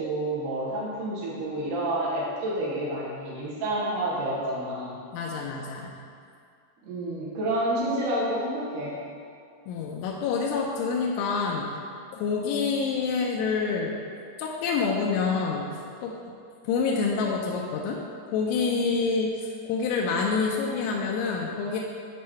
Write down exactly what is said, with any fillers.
되고 뭐 상품 주고 이런 앱도 되게 많이 일상화되었잖아. 맞아, 맞아. 음, 그런 취지라고 생각해. 어, 나 또 어디서 들으니까 고기를 적게 먹으면 또 도움이 된다고 들었거든? 고기, 고기를 많이 소비하면은 고기